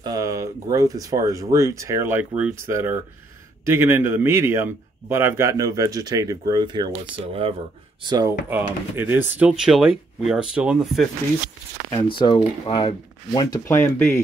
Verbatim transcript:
uh, growth as far as roots, hair-like roots that are digging into the medium, but I've got no vegetative growth here whatsoever. So um, it is still chilly. We are still in the fifties, and so I went to plan B